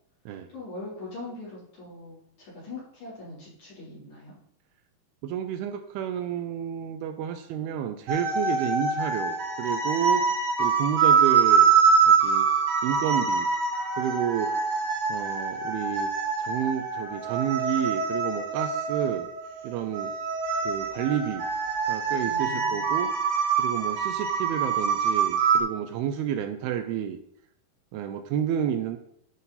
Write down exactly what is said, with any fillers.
네. 또 월 고정비로 또 제가 생각해야 되는 지출이 있나요? 고정비 생각한다고 하시면 제일 큰 게 이제 임차료, 그리고 우리 근무자들 저기 인건비, 그리고 어 우리 정 저기 전기, 그리고 뭐 가스 이런 그 관리비가 꽤 있으실 거고, 그리고 뭐 씨씨티비라든지, 그리고 뭐 정수기 렌탈비, 예, 뭐 등등 있는